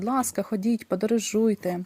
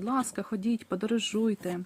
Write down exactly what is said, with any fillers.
Будь ласка, ходіть, подорожуйте.